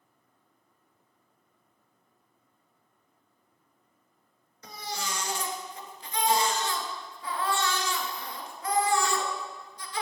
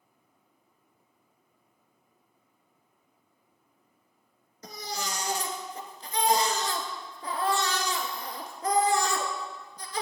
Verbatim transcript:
(no speech)